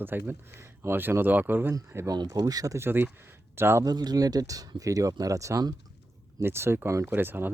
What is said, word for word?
থাকবেন, আমার জন্য দোয়া করবেন এবং ভবিষ্যতে যদি ট্রাভেল রিলেটেড ভিডিও আপনারা চান নিশ্চয়ই কমেন্ট করে জানাবেন।